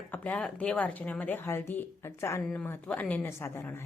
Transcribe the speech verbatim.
आपल्या देव अर्चनेमध्ये हळदीचं महत्त्व अनन्यसाधारण आहे.